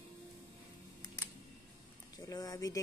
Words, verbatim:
चलो अभी देख